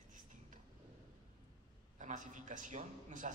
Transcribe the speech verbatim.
es distinto. La masificación nos hace